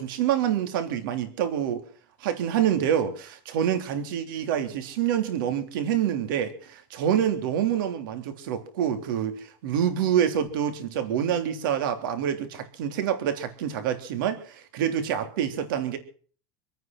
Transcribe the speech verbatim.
좀 실망한 사람도 많이 있다고 하긴 하는데요. 저는 간지가 이제 십 년 좀 넘긴 했는데 저는 너무너무 만족스럽고 그 루브에서도 진짜 모나리사가 아무래도 작긴 생각보다 작긴 작았지만 그래도 제 앞에 있었다는 게